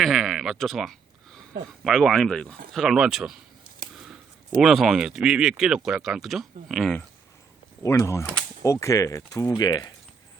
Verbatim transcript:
맞죠, 성황? 어. 말고 아닙니다, 이거. 색깔 노랗죠? 오래된 성황이에요. 위에, 위에 깨졌고, 약간, 그죠? 예. 네. 오래된 성황이요. 오케이, 두 개.